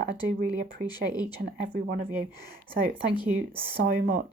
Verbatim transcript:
I do really appreciate each and every one of you. So thank you so much.